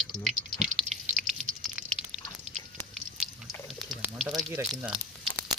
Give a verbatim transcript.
మంట తగ్గిరా మంట తగ్గిరా కింద